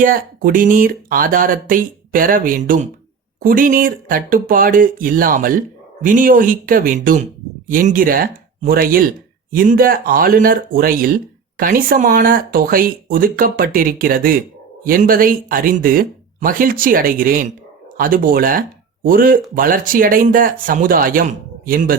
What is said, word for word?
குடிநீர் ஆதாரத்தை பெற வேண்டும். குடிநீர் தட்டுப்பாடு இல்லாமல் விநியோகிக்க வேண்டும் என்கிற முறையில் இந்த ஆளுநர் உரையில் கணிசமான தொகை ஒதுக்கப்பட்டிருக்கிறது என்பதை அறிந்து மகிழ்ச்சி அடைகிறேன். அதுபோல ஒரு வளர்ச்சியடைந்த சமுதாயம் என்பது